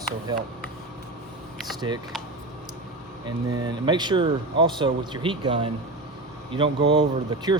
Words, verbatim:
also help stick. And then make sure also with your heat gun, you don't go over the cure